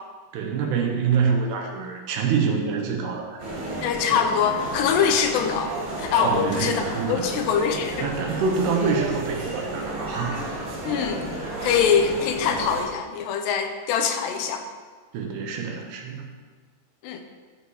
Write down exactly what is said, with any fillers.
对，那边应该是物价是全地球应该是最高的。呃，差不多，可能瑞士更高。啊，我不知道，没有去过瑞士。不知道瑞士和北极到底哪儿高？嗯，可以可以探讨一下，以后再调查一下。对对，是的，是的。嗯。